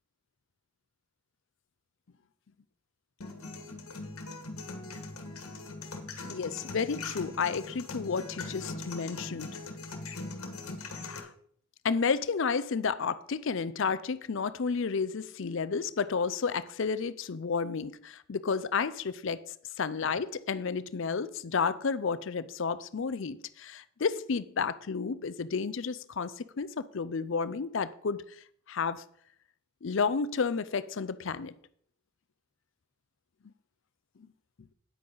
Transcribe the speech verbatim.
Yes, very true. I agree to what you just mentioned. And melting ice in the Arctic and Antarctic not only raises sea levels but also accelerates warming because ice reflects sunlight, and when it melts, darker water absorbs more heat. This feedback loop is a dangerous consequence of global warming that could have long term effects on the planet.